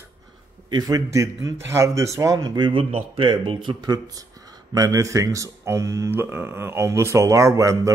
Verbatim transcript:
if we didn't have this one, we would not be able to put many things on the, uh, on the solar when the